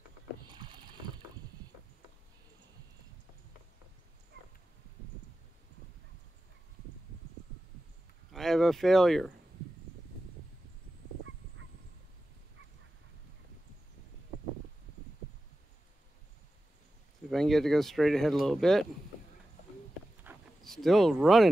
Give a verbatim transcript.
I have a failure. See if I can get it to go straight ahead a little bit. Still running.